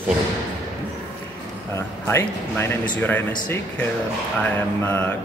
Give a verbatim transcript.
Uh, hi, my name is Juraj Messig. Uh, I am uh,